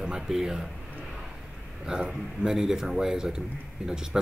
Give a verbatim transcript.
There might be uh, uh, many different ways I can, you know, just by